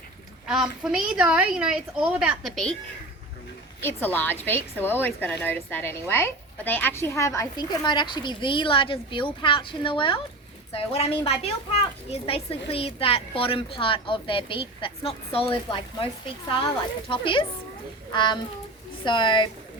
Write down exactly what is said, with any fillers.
Um, for me though, you know, it's all about the beak. It's a large beak, so we're always going to notice that anyway. But they actually have, I think it might actually be the largest bill pouch in the world. So what I mean by bill pouch is basically that bottom part of their beak that's not solid like most beaks are, like the top is. Um, so